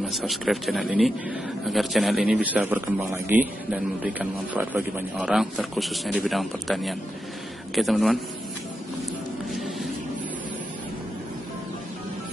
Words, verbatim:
subscribe channel ini agar channel ini bisa berkembang lagi dan memberikan manfaat bagi banyak orang, terkhususnya di bidang pertanian. Oke teman-teman.